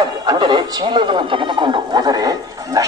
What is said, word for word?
ಅಂದರೆ ಚೀಲವನ್ನು ತೆಗೆದುಕೊಂಡು ಹೋದರೆ